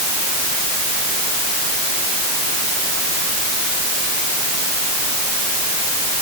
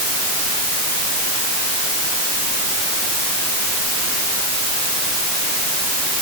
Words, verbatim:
(no speech)